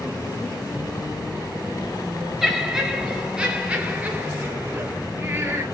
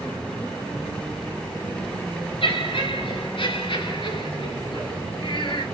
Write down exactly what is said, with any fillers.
(no speech)